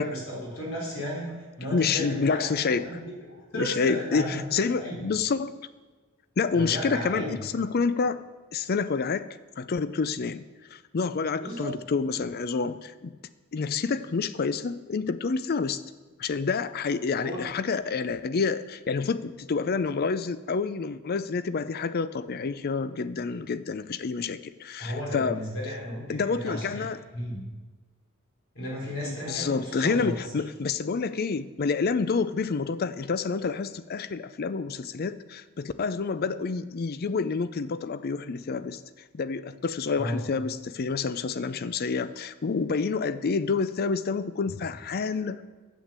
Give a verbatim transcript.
مدرس او دكتور نفسي يعني ان هو مش تخيل ان بالعكس، مش عيب. مش تصرف عيب إيه، على زي ما علم. بالظبط. لا ومش كده لا كمان، انت لما تكون انت اسنانك وجعاك فهتروح دكتور سنان، ظهرك وجعك تروح بالظبط. دكتور مثلا عظام، نفسيتك مش كويسه انت بتروح لثيرابيست، عشان ده حي... يعني هو حاجه علاجيه، يعني المفروض تبقى فعلا نورماليزد قوي، نورماليزد ان هي تبقى دي حاجه طبيعيه جدا جدا مفيش اي مشاكل. هو ف انا بالنسبه لي احنا ده ممكن برضه نعالج يرجعنا. مين، انما في ناس تانية بتاخد بالظبط، كورسات غير لما خاص. م- بس بقول لك ايه، ما الاعلام دور كبير في الموضوع ده. انت مثلا لو انت لاحظت في اخر الافلام والمسلسلات بتلاحظ ان هم بداوا ي- يجيبوا ان ممكن البطل اب يروح للثيرابيست، ده بيبقى الطفل صغير راح اه للثيرابيست في مثلا مسلسل لام شمسيه، وبينوا قد ايه دور الثيرابيست ده ممكن يكون فعال